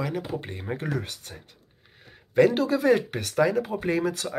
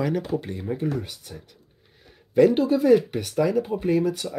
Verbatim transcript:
meine Probleme gelöst sind. Wenn du gewillt bist, deine Probleme zu